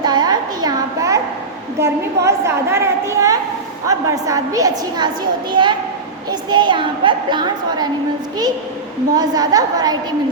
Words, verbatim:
बताया कि यहाँ पर गर्मी बहुत ज़्यादा रहती है और बरसात भी अच्छी खासी होती है, इसलिए यहाँ पर प्लांट्स और एनिमल्स की बहुत ज़्यादा वैरायटी मिलती है।